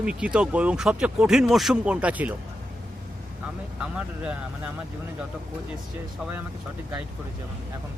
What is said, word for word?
আমি কৃতজ্ঞ। এবং সবচেয়ে কঠিন মরশুম কোনটা ছিল? আমি আমার মানে আমার জীবনে যত কোচ এসছে সবাই আমাকে সঠিক গাইড করেছে এবং এখন